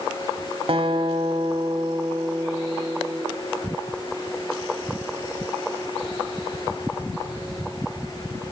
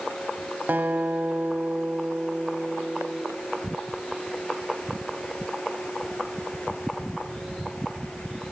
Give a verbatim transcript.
(no speech)